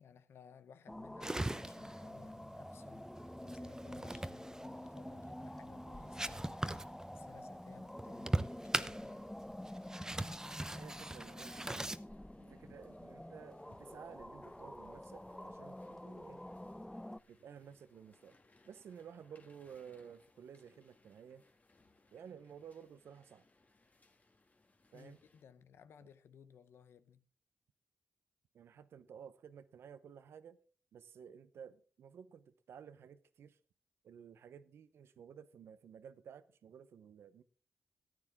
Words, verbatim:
يعني احنا الواحد مننا بتأهل نفسك للمستقبل. بس ان الواحد برضو آه، في كلية زي خدمة اجتماعية، يعني الموضوع برضو بصراحة صعب، فاهم؟ جدا لأبعد الحدود والله يا ابني. يعني حتى انت اه في خدمة اجتماعية وكل حاجة، بس انت المفروض كنت بتتعلم حاجات كتير. الحاجات دي مش موجودة في الم- في المجال بتاعك، مش موجودة في ال-